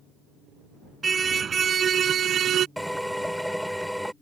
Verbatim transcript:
(no speech)